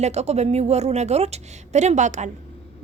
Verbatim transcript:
ለቀቁ በሚወሩ ነገሮች በደንብ አቃል